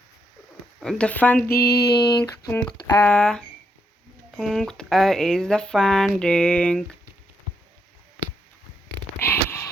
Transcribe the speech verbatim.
the funding punkt a punkt a is the funding.